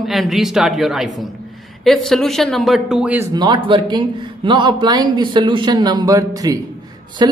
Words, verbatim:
and restart your iPhone. If solution number two is not working, now applying the solution number three.